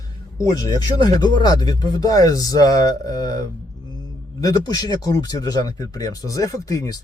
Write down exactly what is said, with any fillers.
Отже, якщо наглядова рада відповідає за е, недопущення корупції в державних підприємствах, за ефективність,